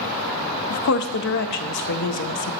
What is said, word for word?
Of course, the directions for using a sample